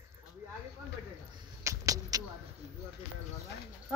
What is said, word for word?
अभी आगे कौन बैठेगा?